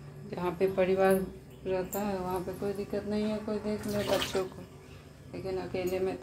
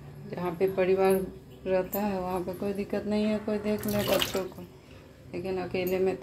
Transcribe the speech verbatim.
जहाँ पे परिवार रहता है वहाँ पे कोई दिक्कत नहीं है, कोई देख ले बच्चों को, लेकिन अकेले में